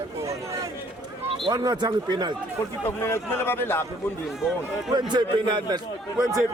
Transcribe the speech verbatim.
One not penalty. Kung may penalty na kwenze penalty